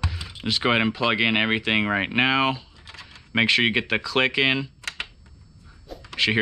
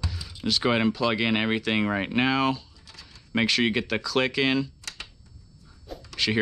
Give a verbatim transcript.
Just go ahead and plug in everything right now. Make sure you get the click in.